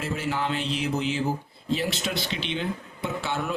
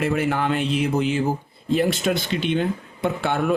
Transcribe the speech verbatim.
बड़े बड़े नाम हैं, ये वो ये वो यंगस्टर्स की टीम है, पर कार्लो